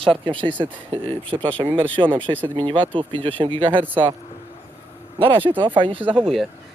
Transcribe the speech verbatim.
Sharkiem sześćset, przepraszam, Immersionem sześćset miniwatów, pięćdziesiąt gigaherców. Na razie to fajnie się zachowuje.